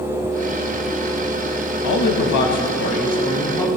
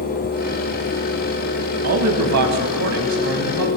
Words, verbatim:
All the Vox recordings